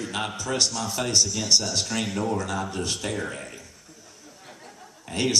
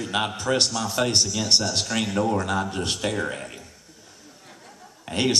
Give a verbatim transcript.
And I'd press my face against that screen door and I'd just stare at him. And he was